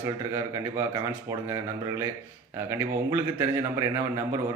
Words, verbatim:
சொல்லிட்டு இருக்காரு. கண்டிப்பாக கமெண்ட்ஸ் போடுங்க நண்பர்களே. கண்டிப்பாக உங்களுக்கு தெரிஞ்ச நம்பர் என்ன நம்பர் வரும்